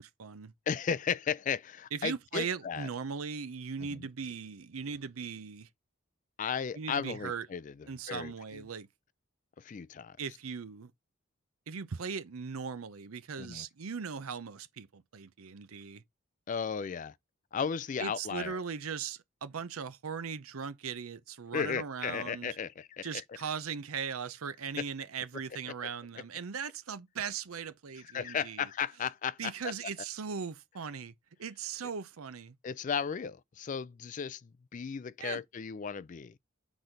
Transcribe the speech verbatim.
fun. If you play it that. normally, you need mm-hmm. to be you need to be I you need I've to be hurt in some way, few, like a few times. If you if you play it normally, because mm-hmm. you know how most people play D and D. Oh yeah, I was the it's outlier. It's literally just a bunch of horny drunk idiots running around, just causing chaos for any and everything around them, and that's the best way to play D and D because it's so funny. It's so funny. It's not real. So just be the character yeah. you want to be.